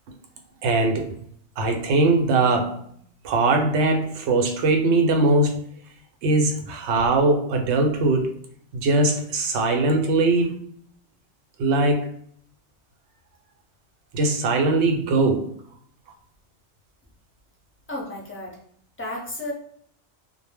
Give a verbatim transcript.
And I think the part that frustrates me the most is how adulthood just silently, like, just silently go. Oh my god. Tax